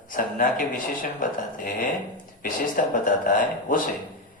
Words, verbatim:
संज्ञा के विशेषण बताते हैं, विशेषता बताता है, उसे